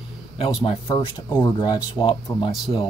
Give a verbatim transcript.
That was my first overdrive swap for myself.